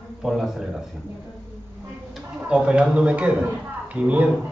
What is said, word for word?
por la aceleración. Operando me queda quinientos